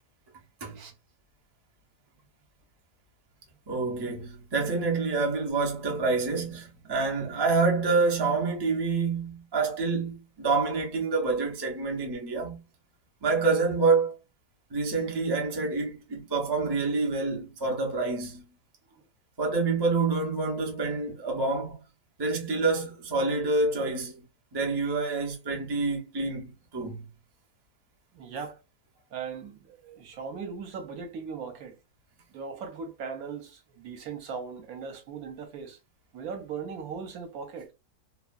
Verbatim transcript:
Okay, definitely I will watch the prices. And I heard the Xiaomi T V are still dominating the budget segment in India. My cousin bought recently and said it, it performed really well for the price. For the people who don't want to spend a bomb, there is still a s- solid uh, choice. Their U I is pretty clean too. Yep. And Xiaomi rules the budget T V market. They offer good panels, decent sound, and a smooth interface without burning holes in the pocket.